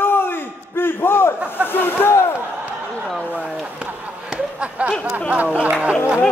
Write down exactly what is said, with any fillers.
Surely be put to death! You know what? No way.